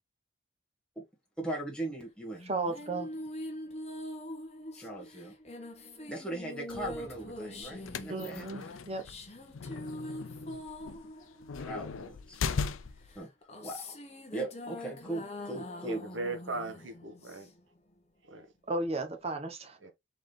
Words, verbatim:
What part of Virginia you, you in? Charlottesville. Charlottesville. That's where they had that car running over thing, right? That's mm-hmm. what happened. Yep. Huh. Wow. Yep. Okay. Cool. Cool. Cool. The very fine people, right? Right. Oh yeah, the finest. Yeah.